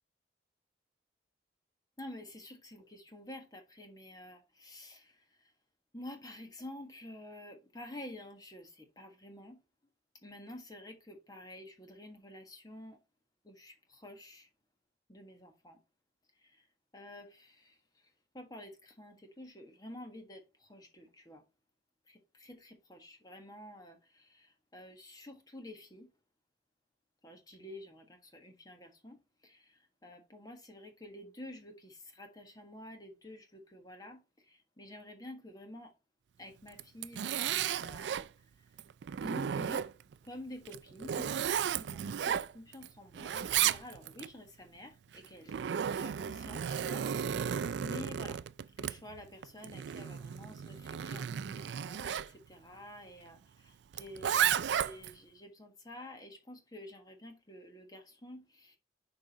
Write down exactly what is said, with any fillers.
Non, mais c'est sûr que c'est une question ouverte après, mais euh, moi par exemple, euh, pareil, hein, je sais pas vraiment. Maintenant, c'est vrai que pareil, je voudrais une relation où je suis proche de mes enfants. Euh, pas parler de crainte et tout, j'ai vraiment envie d'être proche d'eux, tu vois. Très très très proche, vraiment, euh, euh, surtout les filles. Enfin, je dis les, j'aimerais bien que ce soit une fille et un garçon. Euh, pour moi, c'est vrai que les deux, je veux qu'ils se rattachent à moi, les deux, je veux que voilà. Mais j'aimerais bien que vraiment, avec ma fille, euh, comme des copines, confiance en moi. Alors oui, je reste sa mère et qu'elle mais voilà, que je sois la personne à qui elle va vraiment se réfléchir, et cetera. Et, euh, et j'ai j'ai- j'ai besoin de ça et je pense que j'aimerais bien que le, le garçon